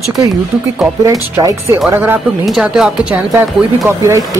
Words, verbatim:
चुके यूट्यूब की copyright strike से। और अगर आप लोग नहीं चाहते हो आपके चैनल पे कोई भी कॉपीराइट